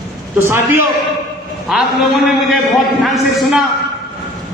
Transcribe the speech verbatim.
तो साथियों, आप लोगों ने मुझे बहुत ध्यान से सुना।